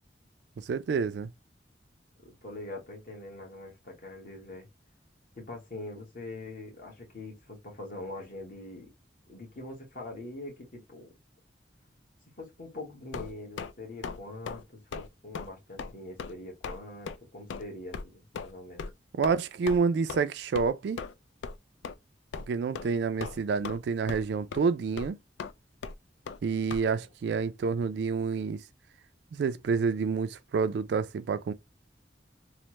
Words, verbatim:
Com certeza. Eu tô ligado, tô entendendo mais ou menos o que você tá querendo dizer. Tipo assim, você acha que se fosse pra fazer uma lojinha de, de que você faria que tipo, se fosse com pouco dinheiro, seria quanto? Se fosse com bastante dinheiro, seria quanto? Como seria, assim, mais ou menos? Eu acho que uma de sex shop, porque não tem na minha cidade, não tem na região todinha. E acho que é em torno de uns. Não sei se precisa de muitos produtos assim para